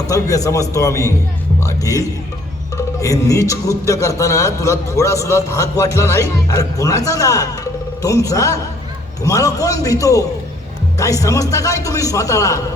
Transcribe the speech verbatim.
कर्तव्य समजतो आम्ही. पाटील, हे नीच कृत्य करताना तुला थोडा सुद्धा धाक वाटला नाही? अरे कुणाचा धाक? तुमचा? तुम्हाला कोण भीतो? काय समजता काय तुम्ही स्वतःला?